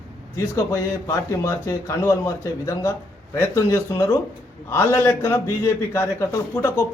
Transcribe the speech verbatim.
తీసుకుపోయే పార్టీ మార్చే కండువాలు మార్చే విధంగా ప్రయత్నం చేస్తున్నారు. ఆళ్ళ లెక్కన బీజేపీ కార్యకర్తలు పూటకో